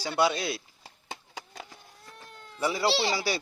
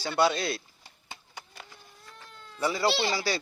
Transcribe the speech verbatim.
December eight. Laliraw po yung nang